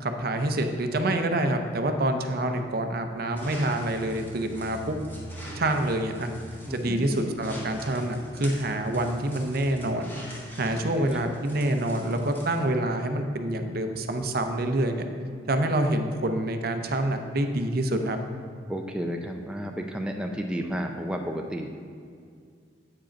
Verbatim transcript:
ขับถ่ายให้เสร็จหรือจะไม่ก็ได้ครับแต่ว่าตอนเช้าเนี่ยก่อนอาบน้ำไม่ทานอะไรเลยตื่นมาปุ๊บชั่งเลยเนี่ยอ่ะจะดีที่สุดสำหรับการชั่งน้ำหนักคือหาวันที่มันแน่นอนหาช่วงเวลาที่แน่นอนแล้วก็ตั้งเวลาให้มันเป็นอย่างเดิมซ้ำๆเรื่อยๆเนี่ยทำให้เราเห็นผลในการชั่งน้ำหนักได้ดีที่สุดครับโอเคเลยครับเป็นคำแนะนำที่ดีมากเพราะว่าปกติ